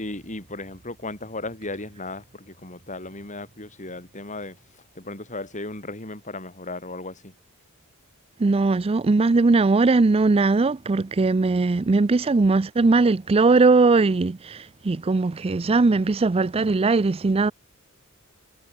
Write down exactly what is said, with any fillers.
Y, y, por ejemplo, ¿cuántas horas diarias nadas? Porque como tal, a mí me da curiosidad el tema de de pronto saber si hay un régimen para mejorar o algo así. No, yo más de una hora no nado porque me, me empieza como a hacer mal el cloro y, y como que ya me empieza a faltar el aire si nado